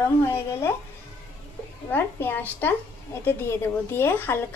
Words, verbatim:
গরম হয়ে গেলে এবার পেঁয়াজটা এতে দিয়ে দেবো, দিয়ে হালকা